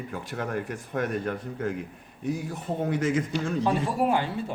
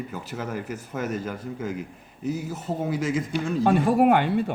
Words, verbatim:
벽체가 다 이렇게 서야 되지 않습니까? 여기 이게 허공이 되게 되면 아니 이게... 허공 아닙니다.